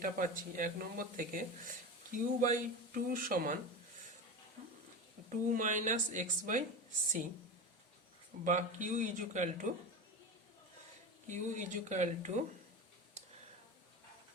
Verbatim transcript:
এটা পাচ্ছি এক নম্বর থেকে কিউ বাই টু সমান two minus x by C বা Q equal to Q equal to